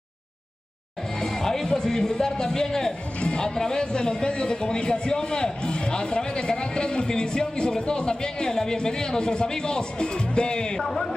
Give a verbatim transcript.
Ahí pues y disfrutar también eh, a través de los medios de comunicación, eh, a través de Canal tres Multivisión y sobre todo también eh, la bienvenida a nuestros amigos de...